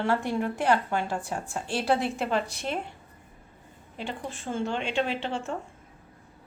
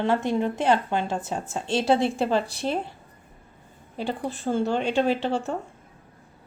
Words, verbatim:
না তিন রতি আট পয়েন্ট আছে। আচ্ছা এটা দেখতে পাচ্ছি, এটা খুব সুন্দর। এটা ওয়েটটা কত?